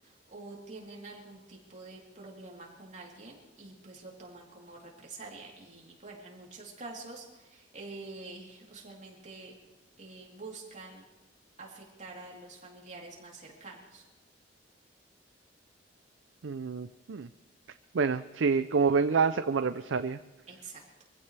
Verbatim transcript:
o tienen algún tipo de problema con alguien y pues lo toman como represalia. Y bueno, en muchos casos eh, usualmente eh, buscan afectar a los familiares más cercanos. Mm, hmm. Bueno, sí, como venganza, como represalia. Exacto.